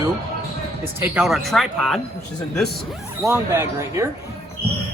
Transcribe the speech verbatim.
do is take out our tripod, which is in this long bag right here.